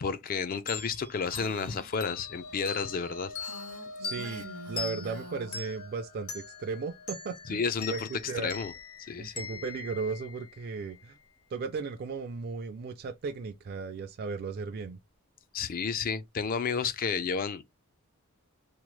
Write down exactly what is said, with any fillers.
porque nunca has visto que lo hacen en las afueras, en piedras de verdad. Sí, la verdad me parece bastante extremo. Sí, es un Puede deporte que sea extremo. Sí, un sí. poco peligroso porque toca tener como muy mucha técnica y a saberlo hacer bien. Sí, sí. Tengo amigos que llevan